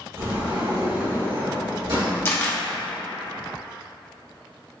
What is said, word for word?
(no speech)